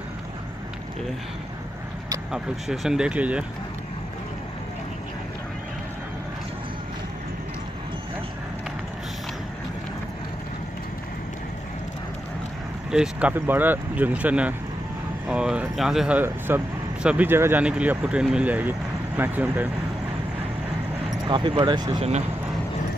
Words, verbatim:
ये आप लोग स्टेशन देख लीजिए। ये काफ़ी बड़ा जंक्शन है और यहाँ से हर सब सभी जगह जाने के लिए आपको ट्रेन मिल जाएगी मैक्सिमम टाइम। काफ़ी बड़ा स्टेशन है।